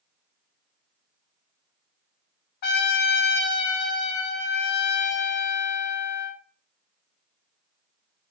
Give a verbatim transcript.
(no speech)